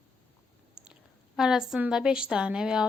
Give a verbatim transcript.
Arasında beş tane veya